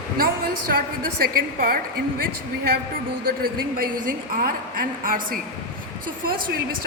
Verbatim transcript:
Now we'll start with the second part, in which we have to do the triggering by using R and R C. So first we will be